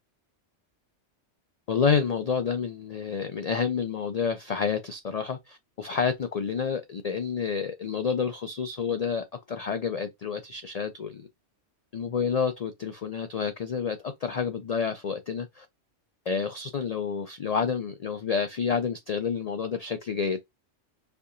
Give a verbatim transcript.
والله الموضوع ده من من أهم المواضيع في حياتي الصراحة، وفي حياتنا كلّنا، لإن الموضوع ده بالخصوص هو ده أكتر حاجة بقت دلوقتي الشاشات وال الموبايلات والتليفونات وهكذا، بقت أكتر حاجة بتضيّع في وقتنا، آآ خصوصًا لو ف لو عدم لو بقى في عدم استغلال للموضوع ده بشكل جيد.